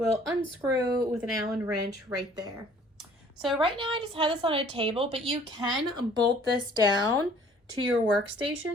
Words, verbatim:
we'll unscrew with an Allen wrench right there. So right now I just have this on a table, but you can bolt this down to your workstation.